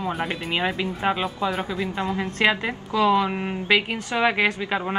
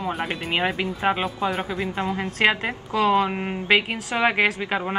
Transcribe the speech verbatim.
como la que tenía de pintar los cuadros que pintamos en Seattle, con baking soda, que es bicarbonato